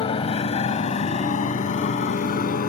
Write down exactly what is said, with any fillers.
(no speech)